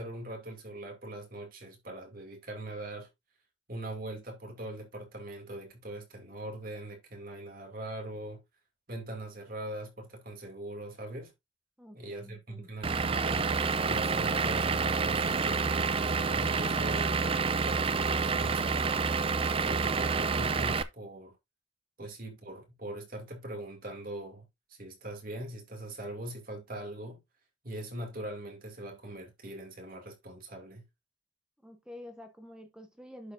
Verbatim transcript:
un rato el celular por las noches para dedicarme a dar una vuelta por todo el departamento, de que todo esté en orden, de que no hay nada raro, ventanas cerradas, puerta con seguro, ¿sabes? Y Okey. hacer como que no hay por, pues sí, por, por estarte preguntando si estás bien, si estás a salvo, si falta algo, y eso naturalmente se va a convertir en ser más responsable. Okey, o sea, como ir construyendo